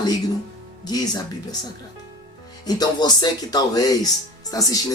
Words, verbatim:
maligno de Isabibe Sagrada. Então você que talvez está assistindo